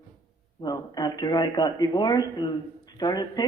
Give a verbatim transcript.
Well, after I got divorced and started paying